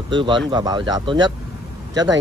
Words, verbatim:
tư vấn và bảo giá tốt nhất. Chân thành